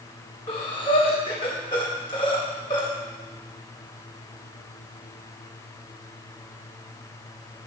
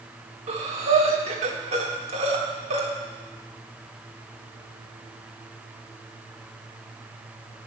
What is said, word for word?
(no speech)